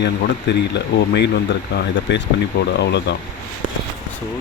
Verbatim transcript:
கூட தெரியல. ஓ மெயில் வந்திருக்கா, இதை பேஸ்ட் பண்ணி போடு, அவ்வளோதான். ஸோ